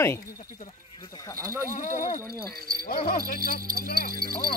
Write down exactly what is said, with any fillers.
Ay. Ano yung dito niyo? Oh, oh,